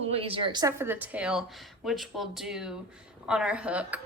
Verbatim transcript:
a little easier, except for the tail, which we'll do on our hook.